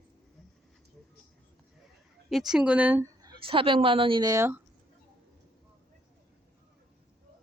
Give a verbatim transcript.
이 친구는 사백만 원이네요.